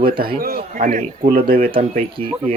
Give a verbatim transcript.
आहे आणि कुलदैवतांपैकी